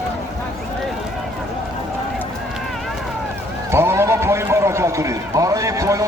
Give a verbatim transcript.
Bağlama poyun barakaturi. Barayı poyun.